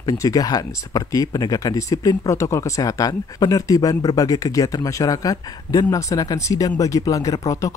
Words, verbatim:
pencegahan seperti penegakan disiplin protokol kesehatan, penertiban berbagai kegiatan masyarakat, dan melaksanakan sidang bagi pelanggar protokol